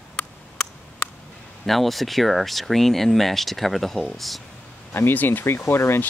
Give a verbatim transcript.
Now we'll secure our screen and mesh to cover the holes. I'm using three quarter inch